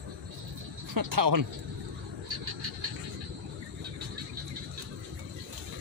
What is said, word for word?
tahun